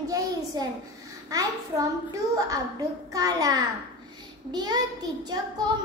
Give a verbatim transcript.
Jason. I'm from to Abdul Kalam. Dear teacher, come